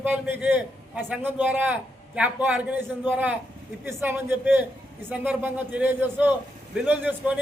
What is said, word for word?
రూపాయలు మీకు మా సంఘం ద్వారా క్యాప్ ఆర్గనైజేషన్ ద్వారా ఇప్పిస్తామని చెప్పి ఈ సందర్భంగా తెలియజేస్తూ బిల్లులు తీసుకొని